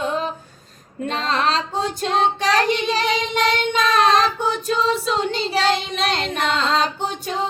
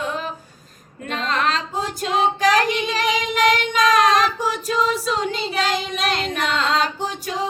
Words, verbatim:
ना कुछ कही गई नहीं, ना कुछ सुनी गई नहीं, ना कुछ